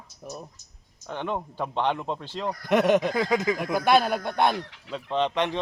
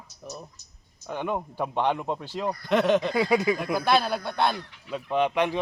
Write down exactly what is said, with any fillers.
Oo. Ano, tambahan mo pa presyo. Lagpatan, lagpatan. Lagpatan.